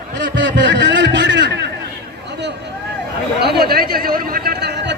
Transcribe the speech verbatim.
దయచేసి ఎవరు మాట్లాడతారు